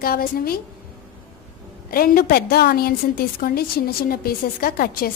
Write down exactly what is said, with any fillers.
కావాల్సినవి రెండు పెద్ద ఆనియన్స్ ని తీసుకోండి, చిన్న చిన్న పీసెస్ గా కట్ చేసుకోండి.